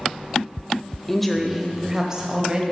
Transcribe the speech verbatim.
injury, perhaps already